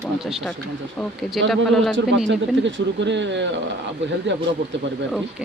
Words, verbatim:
পঞ্চাশ টাকা। ওকে, যেটা ভালো লাগবে নিয়ে নেবেন। থেকে শুরু করে হেলদি আপুরা পড়তে পারবে। ওকে।